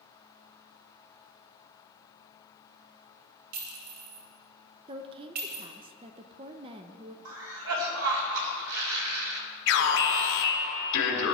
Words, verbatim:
So it came to pass that the poor men who... Danger!